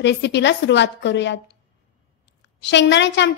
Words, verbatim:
रेसिपीला सुरुवात करूयात. शेंगदाण्याच्या आमटी